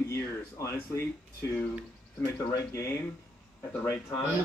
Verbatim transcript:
years, honestly, to to make the right game at the right time.